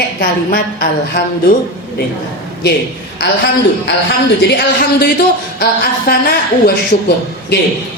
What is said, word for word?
kalimat alhamdulillah. Nggih. Alhamdulillah. Alhamdulillah. Jadi alhamdulillah itu uh, as-sana'u wa syukur. Nggih.